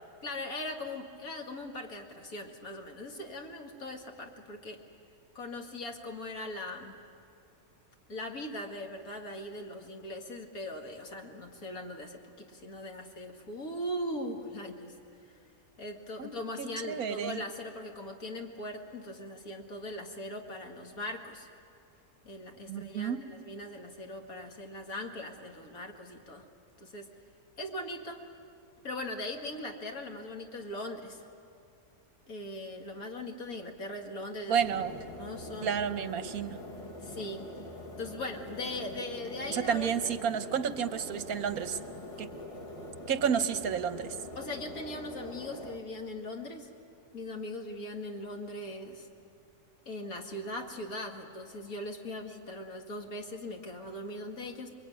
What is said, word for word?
Claro, era como, era como un parque de atracciones, más o menos. Ese, a mí me gustó esa parte porque conocías cómo era la, la vida de verdad ahí de los ingleses, pero de, o sea, no estoy hablando de hace poquito, sino de hace uh, años. Eh, to, como hacían chévere. Todo el acero, porque como tienen puerto, entonces hacían todo el acero para los barcos. El, extraían uh-huh. las minas del acero para hacer las anclas de los barcos y todo. Entonces, es bonito. Pero bueno, de ahí de Inglaterra lo más bonito es Londres. Eh, lo más bonito de Inglaterra es Londres. Bueno, es claro, me imagino. Sí. Entonces, bueno, de, de, de ahí... O sea, también sí conozco. ¿Cuánto tiempo estuviste en Londres? ¿Qué, qué conociste de Londres? O sea, yo tenía unos amigos que vivían en Londres. Mis amigos vivían en Londres, en la ciudad, ciudad. Entonces yo les fui a visitar unas dos veces y me quedaba a dormir donde ellos.